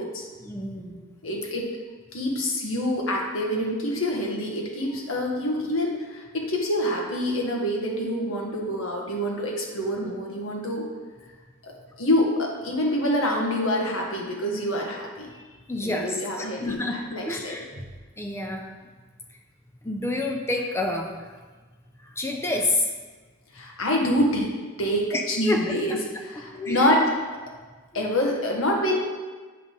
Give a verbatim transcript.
It's, it it keeps you active and it keeps you healthy. It keeps uh, you even it keeps you happy in a way that you want to go out, you want to explore more, you want to you uh, even people around you are happy because you are happy because you have Yes. a healthy lifestyle. Yeah. Do you take uh, cheat days? I do t- take cheat days, not ever, not with